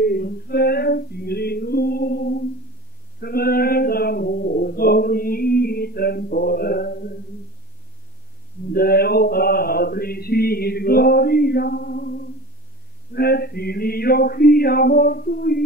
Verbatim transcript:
Inspirinu, credamus omni tempore, Deo Patris gloria, et Filio quia mortui,